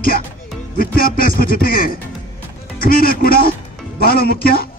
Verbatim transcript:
ವಿದ್ಯಾಭ್ಯಾಸದ ಜೊತೆಗೆ ಕ್ರೀಡೆ ಕೂಡ ಬಹಳ ಮುಖ್ಯ.